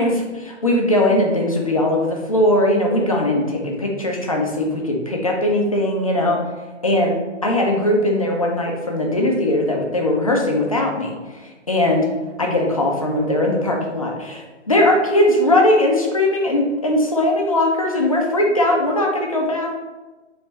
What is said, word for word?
we would go in and things would be all over the floor. You know, we'd gone in and taken pictures, trying to see if we could pick up anything, you know. And I had a group in there one night from the dinner theater that they were rehearsing without me. And I get a call from them. They're in the parking lot. There are kids running and screaming and, and slamming lockers, and we're freaked out. We're not going to go back.